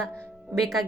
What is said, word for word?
ಬೇಕಾಗಿ